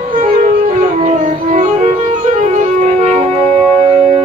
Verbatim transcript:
(no speech)